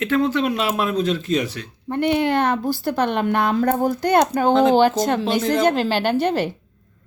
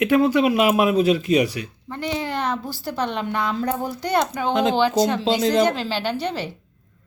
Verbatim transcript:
এটার মধ্যে আবার না মানে বোঝার কি আছে? মানে বুঝতে পারলাম না। আমরা বলতে আপনার ও আচ্ছা মেসেজ যাবে, ম্যাডাম যাবে।